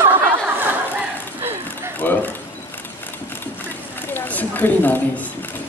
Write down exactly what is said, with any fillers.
뭐요? 스크린 안에 있습니다.